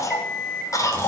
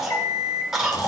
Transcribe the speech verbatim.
(no speech)